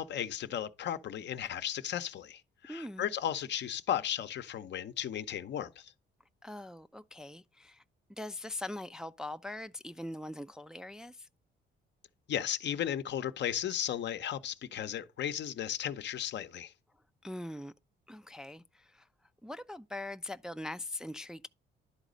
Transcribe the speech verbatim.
eggs develop properly and hatch successfully. Hmm. Birds also choose spots sheltered from wind to maintain warmth. Oh, okay. Does the sunlight help all birds, even the ones in cold areas? Yes, even in colder places, sunlight helps because it raises nest temperature slightly. Mm, okay. What about birds that build nests in tree